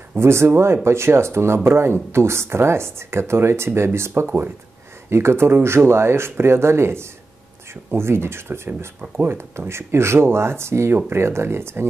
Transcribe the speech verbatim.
Вызывай почасту на брань ту страсть, которая тебя беспокоит и которую желаешь преодолеть. Увидеть, что тебя беспокоит, а потом еще и желать ее преодолеть, а не